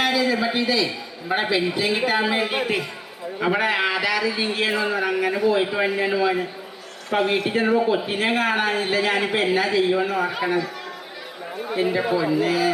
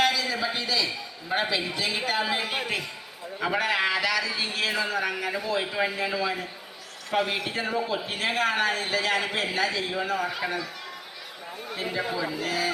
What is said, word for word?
മറ്റേ ഇതേ നമ്മുടെ പെൻഷൻ കിട്ടാൻ വേണ്ടിയിട്ട് അവിടെ ആധാർ ലിങ്ക് ചെയ്യണമെന്ന് പറഞ്ഞു. അങ്ങനെ പോയിട്ട് വന്നു പോന്. ഇപ്പൊ വീട്ടിൽ ചെന്നപ്പോ കൊച്ചിനെ കാണാനില്ല. ഞാനിപ്പോ എന്നാ ചെയ്യുമെന്ന് ഓർക്കണത്. എന്റെ പൊന്നെ.